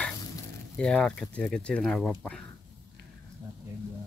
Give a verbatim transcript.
Ya kecil-kecil nggak apa-apa.